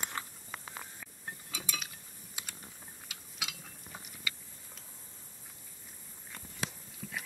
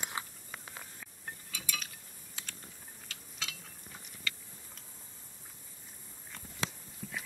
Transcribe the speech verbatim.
(no speech)